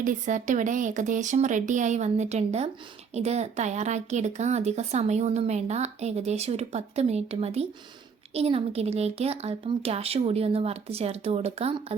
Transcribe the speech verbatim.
Dessert ഇവിടെ ഏകദേശം റെഡിയായി വന്നിട്ടുണ്ട്. ഇത് തയ്യാറാക്കിയെടുക്കാൻ അധിക സമയമൊന്നും വേണ്ട, ഏകദേശം ഒരു പത്ത് മിനിറ്റ് മതി. ഇനി നമുക്കിതിലേക്ക് അല്പം ക്യാഷ് കൂടി ഒന്ന് വറുത്ത് ചേർത്ത് കൊടുക്കാം. അത്